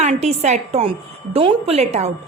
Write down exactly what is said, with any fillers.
Auntie said Tom, "Don't pull it out."